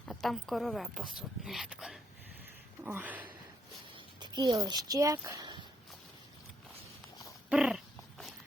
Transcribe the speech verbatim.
А там корови пасуть нитку. О, такий лищик. Прр.